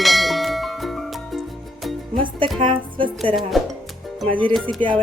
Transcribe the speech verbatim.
मस्त खा, स्वस्त राहा. माझी रेसिपी आवडली